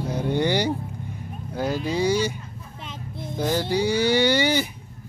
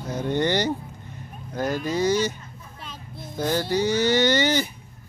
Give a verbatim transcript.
Garing. Ready. Steady.